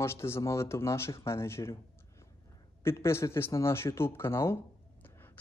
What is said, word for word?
можете замовити в наших менеджерів. Підписуйтесь на наш ютуб канал.